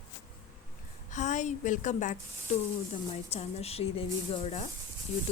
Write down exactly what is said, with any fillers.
Hi, welcome back to the my channel Sridevi Gowda YouTube.